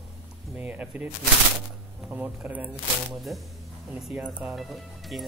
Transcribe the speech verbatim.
මේ affiliate link එකක් promote කරගන්නේ කොහොමද, නිසියාකාරව කියන